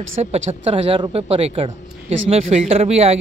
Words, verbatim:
से पचहत्तर हज़ार रुपये पर एकड़। इसमें फिल्टर भी आ